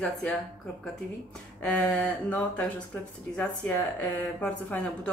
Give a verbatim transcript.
stylizacja kropka t v. No, także sklep stylizacja, bardzo fajna budowa.